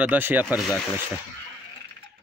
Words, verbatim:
Da şey yaparız arkadaşlar.